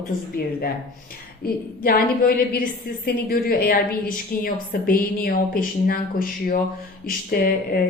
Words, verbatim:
otuz birde. Yani böyle birisi seni görüyor, eğer bir ilişkin yoksa beğeniyor, peşinden koşuyor. İşte